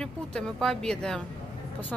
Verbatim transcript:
Не путаем, мы пообедаем.